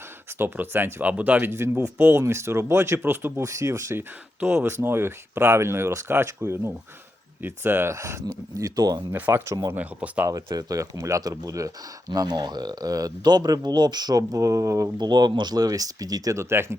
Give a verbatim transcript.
сто відсотків. Або навіть він був повністю робочий, просто був сівший, то весною правильною розкачкою, ну, і це, і то не факт, що можна його поставити, той акумулятор буде на ноги. Добре було б, щоб була можливість підійти до техніки